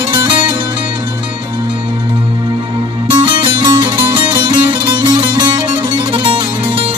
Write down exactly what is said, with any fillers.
(no speech)